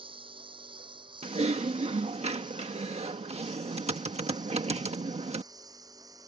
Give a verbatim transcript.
(no speech)